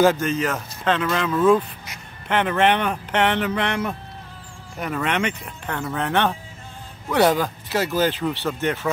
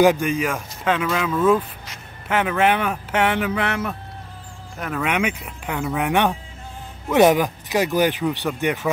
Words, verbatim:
We have the uh, panorama roof, panorama, panorama, panoramic, panorama, whatever. It's got glass roofs up there.